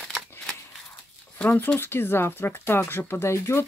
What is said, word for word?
Французский завтрак также подойдет